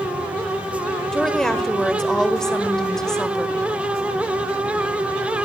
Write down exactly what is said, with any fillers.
Shortly afterwards all were summoned in to supper.